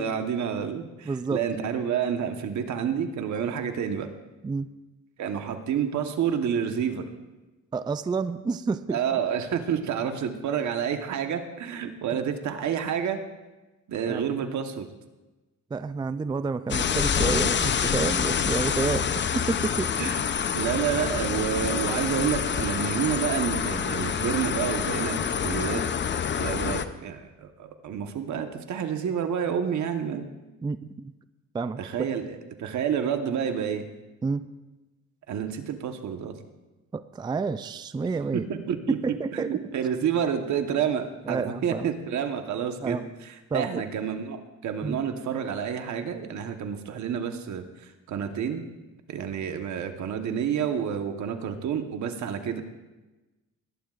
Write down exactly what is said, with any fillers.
قاعدين على. لا بالظبط. انت عارف بقى، انا في البيت عندي كانوا بيعملوا حاجة تاني بقى. مم. كانوا حاطين باسورد للريسيفر. أ- اصلا. اه عشان ما تعرفش تتفرج على اي حاجة ولا تفتح اي حاجة آه، غير بالباسورد. لا احنا عندنا الوضع ما كان مختلف شوية، بس فاهم، بس يعني تمام. لا لا لا و- وعايز اقول لك لما جينا بقى كبرنا بقى وبقينا في الكليات. لما- يعني المفروض بقى تفتح الريسيفر بقى يا امي يعني بقى. مم. فاهمك ب- تخيل تخيل الرد بقى يبقى ايه. مم. انا نسيت الباسورد اصلا. عاش مية مية. الريسيفر ات- اترمى ايوه حرفيا، فاهم. اترمى خلاص كده. اه. لا احنا طب. كان ممنوع كان ممنوع مم. نتفرج على اي حاجه، يعني احنا كان مفتوح لنا بس قناتين، يعني قناه دينيه و- وقناه كرتون وبس على كده.